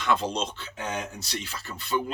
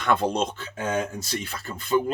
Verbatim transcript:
have a look uh, and see if I can fool